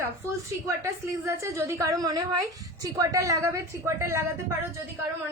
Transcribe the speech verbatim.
full three quarter sleeves আছে, যদি কারো মনে হয় থ্রি কোয়ার্টার লাগাবে থ্রি কোয়ার্টার লাগাতে পারো, যদি কারো